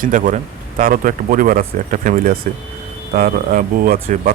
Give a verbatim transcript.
চিন্তা করেন, তারও তো একটা পরিবার আছে, একটা ফ্যামিলি আছে, তার বউ আছে,